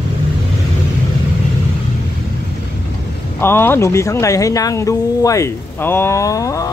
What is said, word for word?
อ๋อหนูมีข้างในให้นั่งด้วยอ๋อ